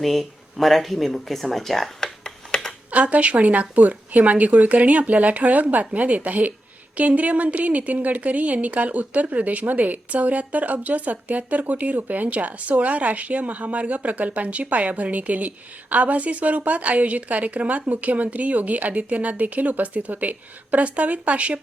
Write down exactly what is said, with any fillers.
मराठी में मुख्य समाचार. आकाशवाणी नागपूर. हेमांगी कुलकर्णी आपल्याला ठळक बातम्या देत आहे. केंद्रीय मंत्री नितीन गडकरी यांनी काल उत्तर प्रदेशमध्ये चौऱ्याहत्तर अब्ज सत्याहत्तर कोटी रुपयांच्या सोळा राष्ट्रीय महामार्ग प्रकल्पांची पायाभरणी केली. आभासी स्वरूपात आयोजित कार्यक्रमात मुख्यमंत्री योगी आदित्यनाथ देखील उपस्थित होते. प्रस्तावित पाचशे